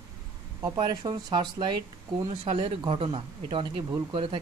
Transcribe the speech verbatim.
Operation searchlight কোন সালের ঘটনা? এটা অনেকে ভুল করে থাকে।